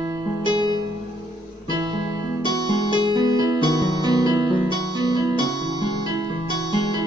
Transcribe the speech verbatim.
(no speech)